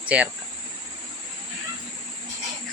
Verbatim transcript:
ചേർക്കാം.